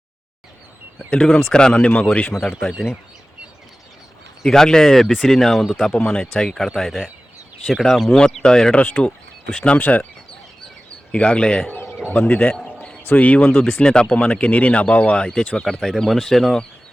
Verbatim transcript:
ಎಲ್ರಿಗೂ ನಮಸ್ಕಾರ. ನಾನು ನಿಮ್ಮ ಗೌರೀಶ್ ಮಾತಾಡ್ತಾ ಇದ್ದೀನಿ. ಈಗಾಗಲೇ ಬಿಸಿಲಿನ ಒಂದು ತಾಪಮಾನ ಹೆಚ್ಚಾಗಿ ಕಾಡ್ತಾ ಇದೆ. ಶೇಕಡ ಮೂವತ್ತ ಎರಡರಷ್ಟು ಉಷ್ಣಾಂಶ ಈಗಾಗಲೇ ಬಂದಿದೆ. ಸೊ ಈ ಒಂದು ಬಿಸಿಲಿನ ತಾಪಮಾನಕ್ಕೆ ನೀರಿನ ಅಭಾವ ಯಥೇಚ್ಛವಾಗಿ ಕಾಡ್ತಾ ಇದೆ. ಮನುಷ್ಯರೇನೋ